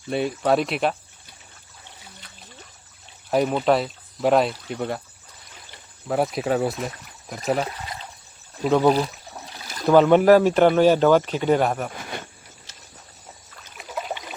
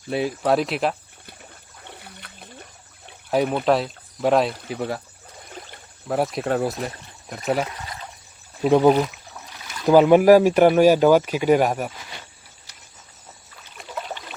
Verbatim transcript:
लय बारीक आहे का? आहे, मोठा आहे, बरा आहे. हे बघा बराच खेकडा बसलाय. तर चला पुढं बघू. तुम्हाला म्हणलं मित्रांनो या डवात खेकडे राहतात.